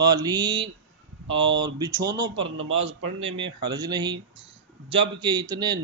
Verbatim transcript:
कालीन और बिछौनों पर नमाज पढ़ने में हरज नहीं, जबकि इतने